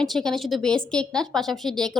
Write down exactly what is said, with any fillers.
সেখানে শুধু base cake না, পাশাপাশি ডেকোরেশন